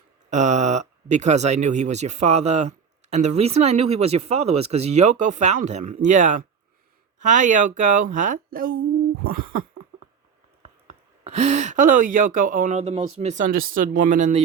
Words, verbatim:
Uh, because I knew he was your father. And the reason I knew he was your father was because Yoko found him. Yeah. Hi, Yoko. Hello. Hello, Yoko Ono, the most misunderstood woman in the